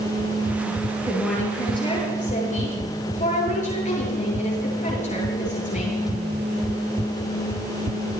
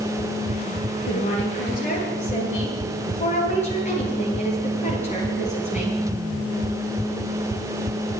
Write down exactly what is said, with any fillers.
Good morning, predator, said he. For I wager anything it is the predator visits me.